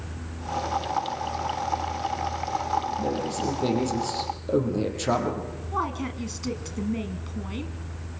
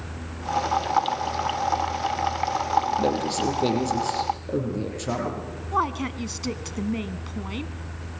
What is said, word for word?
No, this little thing is only a trouble. Why can't you stick to the main point?